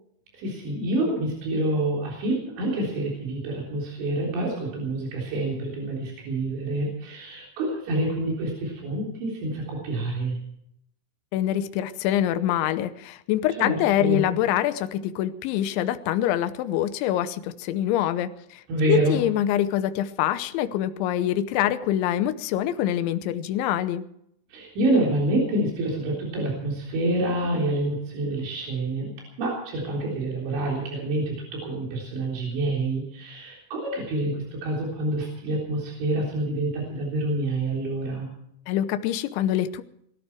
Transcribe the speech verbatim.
Sì, sì, io mi ispiro a film, anche a serie T V per l'atmosfera e poi ascolto musica sempre prima di scrivere. Come usare quindi queste fonti senza copiare? Prendere ispirazione è normale. L'importante è Certo, rielaborare ciò che ti colpisce, adattandolo alla tua voce o a situazioni nuove. Chiediti vero. magari cosa ti affascina e come puoi ricreare quella emozione con elementi originali. Io normalmente mi ispiro soprattutto all'atmosfera e alle emozioni delle scene, ma cerco anche di rielaborarle, chiaramente tutto con i personaggi miei. Come capire in questo caso quando stile e atmosfera sono diventati davvero miei allora? E lo capisci quando le tue